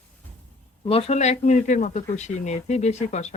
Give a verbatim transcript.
মসলা এক মিনিটের মতো কষিয়ে নিয়েছি। বেশি কষা